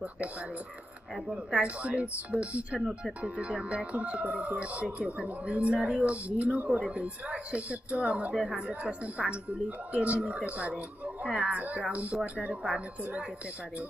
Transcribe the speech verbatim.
করতে পারে এবং টাইলসগুলো বিছানোর ক্ষেত্রে যদি আমরা এক ইঞ্চি করে গ্যাপ রেখে ওখানে গ্রিনারিও গ্রিনও করে দিই সেক্ষেত্রেও আমাদের হান্ড্রেড পার্সেন্ট পানিগুলি টেনে নিতে পারে, হ্যাঁ, গ্রাউন্ড ওয়াটারে পানি চলে যেতে পারে।